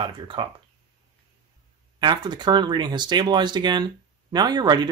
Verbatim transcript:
out of your cup. After the current reading has stabilized again, now you're ready to